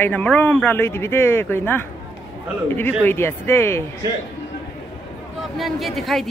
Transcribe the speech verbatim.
Aina morom bralo idibide koina. Hello. Idibi koi dia side. Check. तो अपने ये दिखाई